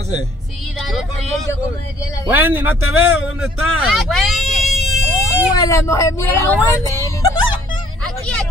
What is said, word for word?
Sí, dale, yo como diría la vida. Wendy, no te veo, ¿dónde estás? Wendy. Hola, no se mira la Wendy. Aquí, aquí.